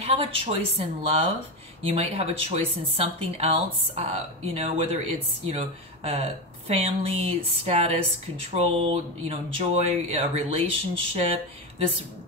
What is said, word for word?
have a choice in love. You might have a choice in something else, uh, you know, whether it's, you know, uh, family, status, control, you know, joy, a relationship. This